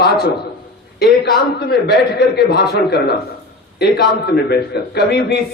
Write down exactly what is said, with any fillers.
पांचवा, एकांत में बैठ करके भाषण करना। एकांत में बैठकर कभी भी